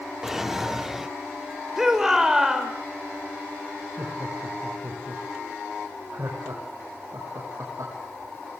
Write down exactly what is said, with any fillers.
(no speech)